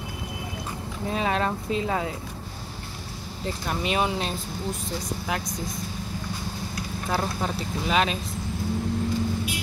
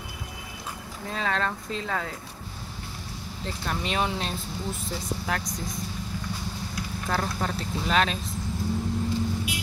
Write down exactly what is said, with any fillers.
Miren la gran fila de, de camiones, buses, taxis, carros particulares.